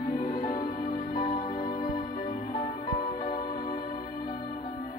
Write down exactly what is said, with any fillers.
(no speech)